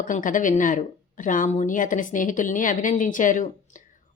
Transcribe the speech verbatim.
లోకం కథ విన్నారు. రాముని అతని స్నేహితుల్ని అభినందించారు.